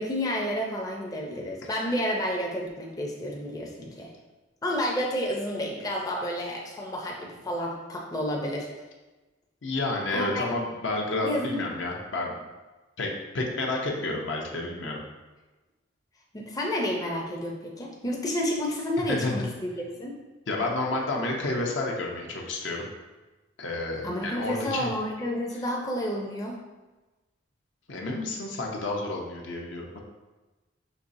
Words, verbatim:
Yakın yerlere falan gidebiliriz. Ben bir ara Belgrad'a gitmek de istiyorum biliyorsun ki. Ama Belgrad'a yazın değil. Biraz daha böyle sonbahar gibi falan tatlı olabilir. Yani Ama evet ama Belgrad ben bilmiyorum ya. Ben pek pek merak etmiyorum, belki de bilmiyorum. Sen nereyi merak ediyorsun peki? Yurt dışına çıkmak istesen nereye çıkmak isteyeceksin? Ya ben normalde Amerika'yı vesaire görmeyi çok istiyorum. Ee, Amerika Yani vizesi alalım. oradaki Amerika vizesi daha kolay alınıyor. emin misin? Sanki daha zor alınıyor diye biliyorum ben.